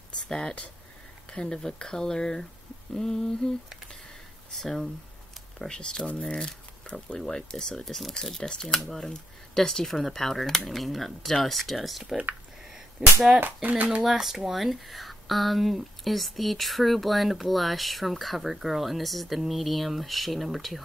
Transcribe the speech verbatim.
It's that kind of a color. Mm-hmm. So, brush is still in there. Probably wipe this so it doesn't look so dusty on the bottom. Dusty from the powder. I mean, not dust, dust, but there's that. And then the last one um, is the True Blend Blush from CoverGirl, and this is the medium shade number two